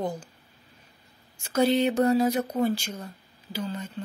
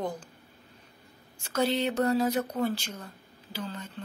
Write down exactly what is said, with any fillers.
Скорее бы она закончила, думает